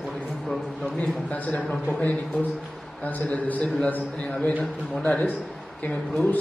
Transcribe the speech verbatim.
Por ejemplo, lo mismo, cánceres broncogénicos, cánceres de células en avenas pulmonares, que me producen